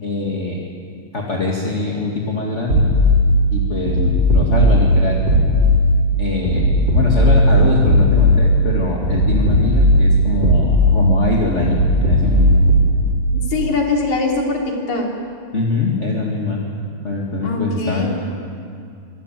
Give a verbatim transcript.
eh, aparece un tipo más grande y pues lo salva literal. Eh, bueno, salva a dos, pero no te conté, pero él tiene una amiga que es como, como idol ahí en ese mundo. Sí, creo que sí la he visto por TikTok. Ujú, esa misma. Bueno, entonces pues Ok. está.